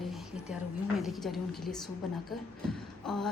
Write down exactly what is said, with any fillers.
मैं तैयार हो गई हूँ, मैं लेके जा रही हूँ उनके लिए सूप बनाकर। और